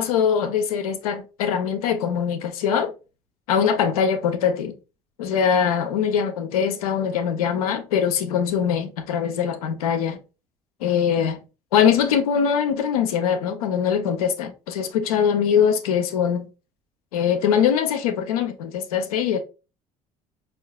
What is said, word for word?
pasó de ser esta herramienta de comunicación a una pantalla portátil. O sea, uno ya no contesta, uno ya no llama, pero sí consume a través de la pantalla. Eh, o al mismo tiempo uno entra en ansiedad, ¿no? Cuando no le contesta. O sea, he escuchado amigos que son, eh, te mandé un mensaje, ¿por qué no me contestaste? Y